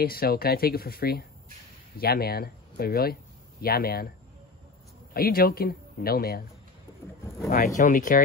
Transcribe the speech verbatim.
So, can I take it for free? Yeah, man. Wait, really? Yeah, man. Are you joking? No, man. Alright, killing me, Carrie.